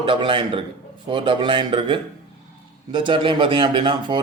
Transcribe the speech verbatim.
Double nine இருக்குது four double nine இருக்குது. இந்த சார்ட்லேயும் பார்த்தீங்க அப்படின்னா ஃபோர்